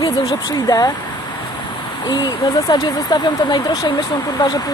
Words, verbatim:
Wiedzą, że przyjdę i na zasadzie zostawiam to najdroższe i myślą, kurwa, że